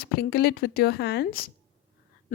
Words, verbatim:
Sprinkle it with your hands.